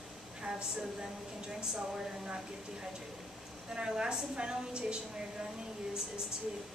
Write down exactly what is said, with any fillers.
have so then we can drink salt water and not get dehydrated. Then our last and final mutation we are going to use is to